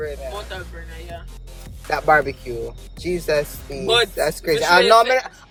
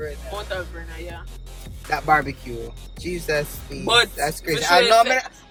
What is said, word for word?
Mount Vernon, yeah. That barbecue. Jesus, please. But that's crazy. I know,